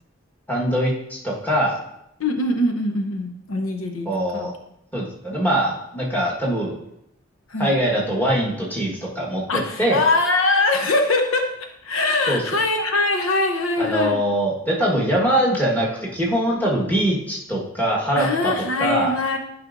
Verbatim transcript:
サンドイッチとか、うんうんうんうんうんうん。おにぎりとか。こう、そうですかね。まあ、なんか多分、はい。海外だとワインとチーズとか持ってっあ、て、あそうそう。ーはいはいあはいはいはい。のーで、多分山じゃなくて、基本は多分ビーチとかあ原っぱとあ、はいか、はい。